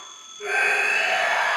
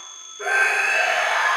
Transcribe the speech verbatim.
(no speech)